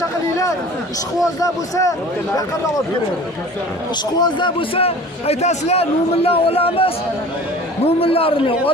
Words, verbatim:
Taqilinglar, ishqibozlar bo'lsa, yaqinroq olib keladi. Ishqibozlar bo'lsa, aytasizlar, mo'minlar olamiz, mo'minlarni